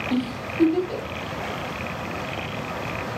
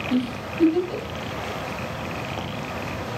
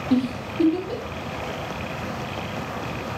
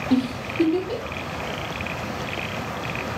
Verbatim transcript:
(no speech)